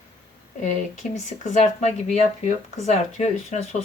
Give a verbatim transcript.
E, kimisi kızartma gibi yapıyor, kızartıyor, üstüne sos